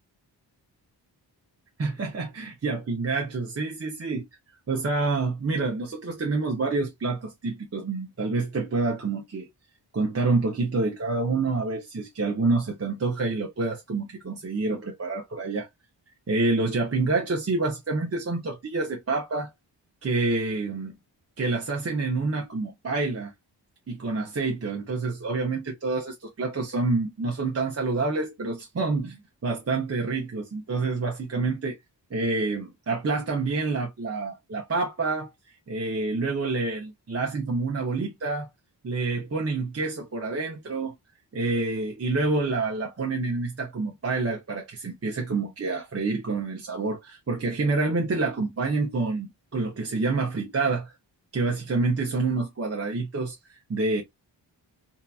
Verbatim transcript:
Y a pingachos, sí, sí, sí. O sea, mira, nosotros tenemos varios platos típicos. Tal vez te pueda como que contar un poquito de cada uno, a ver si es que alguno se te antoja y lo puedas como que conseguir o preparar por allá. Eh, los yapingachos, sí, básicamente son tortillas de papa que, que las hacen en una como paila y con aceite. Entonces, obviamente todos estos platos son, no son tan saludables, pero son bastante ricos. Entonces, básicamente eh, aplastan bien la, la, la papa, eh, luego le, la hacen como una bolita, le ponen queso por adentro, eh, y luego la, la ponen en esta como paila para que se empiece como que a freír con el sabor, porque generalmente la acompañan con, con lo que se llama fritada, que básicamente son unos cuadraditos de